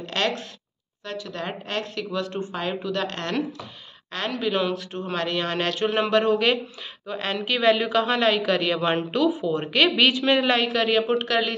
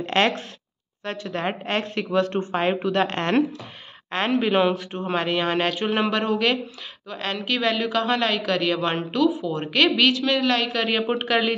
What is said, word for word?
x such that x equals to five to the n, n belongs to हमारे यहाँ natural number हो गए, तो n की वैल्यू कहाँ लाई कर रही है, वन टू फोर के बीच में लाई कर रही है, पुट कर लीजिए।